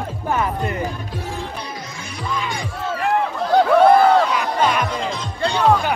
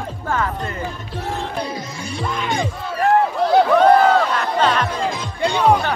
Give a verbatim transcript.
Babe. Babe.